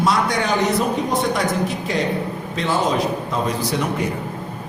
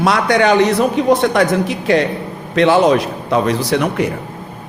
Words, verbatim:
materializam o que você está dizendo que quer, pela lógica. Talvez você não queira.